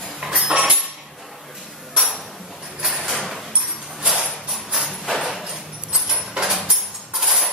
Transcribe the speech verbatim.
(no speech)